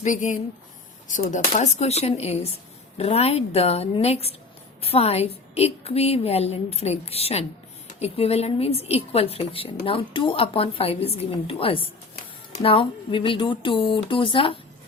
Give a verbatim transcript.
begin. So the first question is, write the next five equivalent fraction. Equivalent means equal fraction. Now two upon five is given to us. Now we will do two twos are